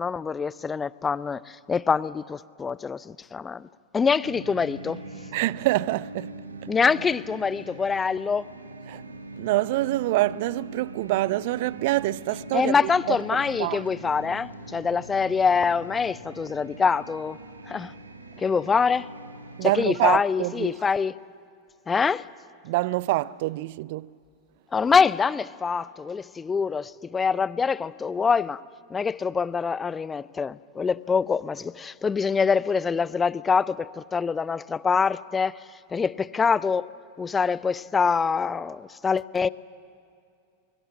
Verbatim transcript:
No, non vorrei essere nel pan- nei panni di tuo suocero, sinceramente. E neanche di tuo marito. Neanche di tuo marito, porello. No, sono, sono- guarda, sono preoccupata, sono arrabbiata e sta Eh, storia ma mi tanto sta ormai che vuoi fare, eh? Cioè, della serie ormai è stato sradicato. Che vuoi fare? Cioè, che Danno gli fai? fatto, Sì, dici. fai... Eh? Danno fatto, dici tu. Ormai il danno è fatto, quello è sicuro. Se ti puoi arrabbiare quanto vuoi, ma non è che te lo puoi andare a, a rimettere. Quello è poco, ma sicuro. Poi bisogna vedere pure se l'ha sradicato per portarlo da un'altra parte, perché è peccato usare poi sta, sta legge